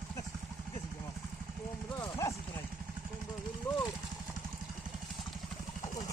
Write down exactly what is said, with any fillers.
তোমরা তোমরা লোক